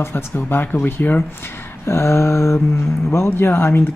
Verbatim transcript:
Let's go back over here. Um, well, yeah, I mean, the